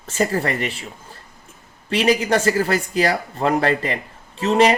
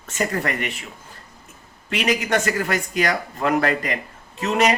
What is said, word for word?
sacrifice ratio, P ने कितना sacrifice किया वन बाई टेन, क्यू ने